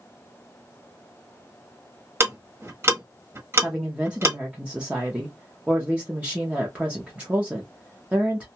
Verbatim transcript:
Having invented American society, or at least the machine that at present controls it, there aren't